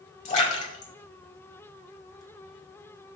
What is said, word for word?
(no speech)